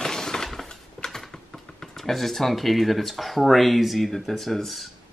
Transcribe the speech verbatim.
I was just telling Katie that it's crazy that this is